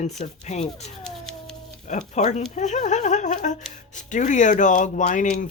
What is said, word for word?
of paint. Uh, pardon? Studio dog whining